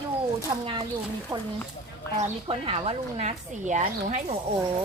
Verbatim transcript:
อยู่ทำงานอยู่มีคนเอ่อมีคนหาว่าลุงนัทเสียหนูให้หนูโอ